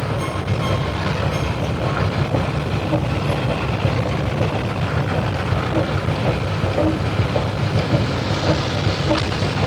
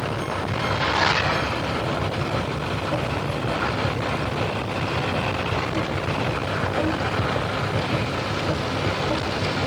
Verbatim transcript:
(no speech)